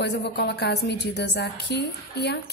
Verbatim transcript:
Depois eu vou colocar as medidas aqui e aqui.